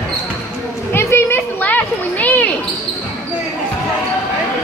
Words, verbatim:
If he missed the last one, we need.